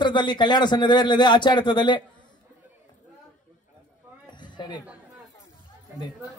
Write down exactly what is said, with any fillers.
ಕ್ಷೇತ್ರದಲ್ಲಿ ಕಲ್ಯಾಣ ಸಹ ನೆರವೇರಲಿದೆ. ಆಚಾರ್ಯತ್ವದಲ್ಲಿ